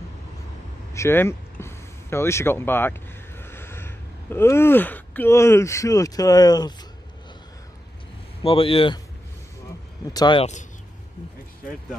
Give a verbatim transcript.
Shame. No, at least she got them back. Oh God, I'm so tired. What about you? I'm tired.